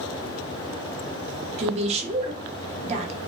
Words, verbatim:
To be sure that